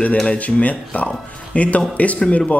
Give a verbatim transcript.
dela é de metal. Então esse primeiro